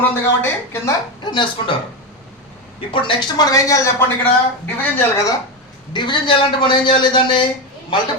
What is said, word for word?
ఉంది కాబట్టి కింద టెన్ వేసుకుంటారు. ఇప్పుడు నెక్స్ట్ మనం ఏం చేయాలి చెప్పండి, ఇక్కడ డివిజన్ చేయాలి కదా. డివిజన్ చేయాలంటే మనం ఏం చేయాలి, దాన్ని మల్టిప్లై